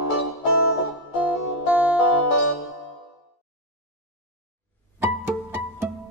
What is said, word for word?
(no speech)